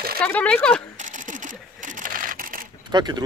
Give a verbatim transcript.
Как там mléko? Как и